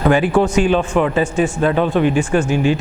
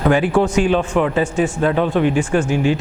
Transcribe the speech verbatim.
varicocele of uh, testis, that also we discussed in detail.